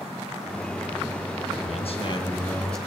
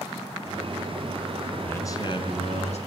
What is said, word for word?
Let's have a look.